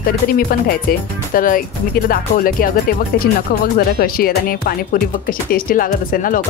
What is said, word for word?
कधीतरी मी पण खायचे, तर मी तिला दाखवलं की अगं ते बघ त्याची नखं बघ जरा कशी आहेत आणि पाणीपुरी बघ कशी टेस्टी लागत असेल ना लोक.